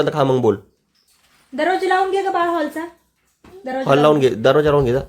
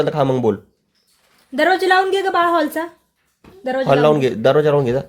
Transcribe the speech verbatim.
खा मग बोल. दरवाजा लावून घे ग बाळ हॉलचा. दरवाजा हॉल लावून घे. दरवाजा लावून घे जा.